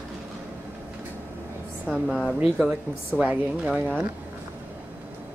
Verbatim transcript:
Some uh, regal looking swagging going on.